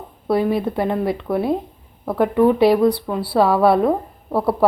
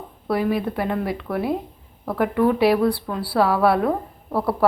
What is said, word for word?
పొయ్యి మీద పెనం పెట్టుకొని ఒక టూ టేబుల్ స్పూన్స్ ఆవాలు, ఒక